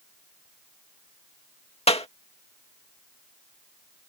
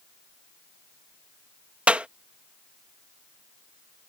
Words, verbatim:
(no speech)